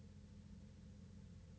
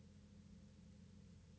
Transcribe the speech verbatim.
(no speech)